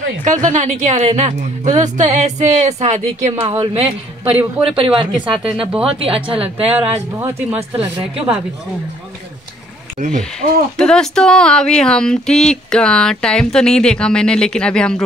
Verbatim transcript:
कल तो नानी के यहाँ रहे ना, तो दोस्तों ऐसे शादी के माहौल में परि, पूरे परिवार के साथ रहना बहुत ही अच्छा लगता है और आज बहुत ही मस्त लग रहा है, क्यों भाभी? तो दोस्तों अभी हम ठीक टाइम तो नहीं देखा मैंने, लेकिन अभी हम